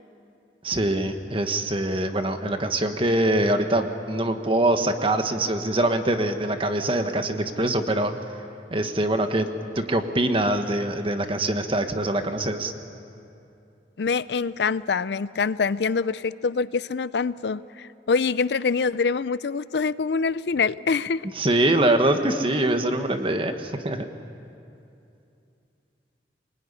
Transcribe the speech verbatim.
Sí, este, bueno, la canción que ahorita no me puedo sacar sincer- sinceramente de, de la cabeza es la canción de Expreso, pero este, bueno, ¿qué, tú qué opinas de, de la canción esta de Expreso? ¿La conoces? Me encanta, me encanta, entiendo perfecto por qué sonó tanto. Oye, qué entretenido, tenemos muchos gustos en común al final. Sí, la verdad es que sí, me sorprende, ¿eh?